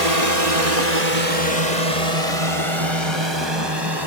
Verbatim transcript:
(no speech)